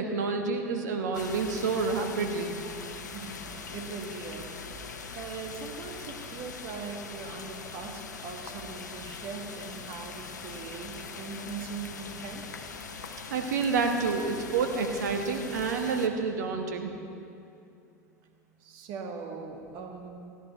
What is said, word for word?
Technology is evolving so rapidly. It really is. Uh, sometimes it feels like we're on the cusp of some major shift in how we create and consume content. I feel that too. It's both exciting and a little daunting. So, um,